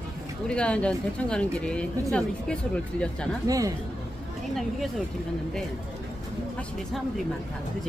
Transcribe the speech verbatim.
우리가 이제 대천 가는 길에 행남 휴게소를 들렸잖아. 네. 행남 휴게소를 들렸는데 확실히 사람들이 많다. 그지?